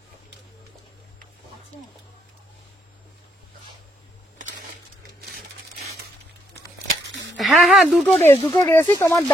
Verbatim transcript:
হ্যাঁ হ্যাঁ দুটো ড্রেস দুটো ড্রেসই তোমার